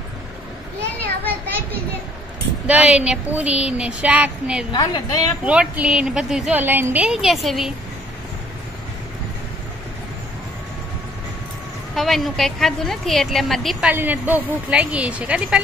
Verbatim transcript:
દહીં ને પૂરી ને શાક ને રોટલી ને બધું જો લઈને બેસી ગયા છે વી ખવાનું કઈ ખાધું નથી એટલે એમાં દીપાલી ને બહુ ભૂખ લાગી છે કા દીપાલી